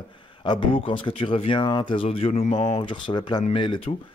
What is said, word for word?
à bout, quand ce que tu reviens, tes audios nous manquent, je recevais plein de mails et tout.